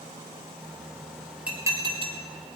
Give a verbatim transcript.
(no speech)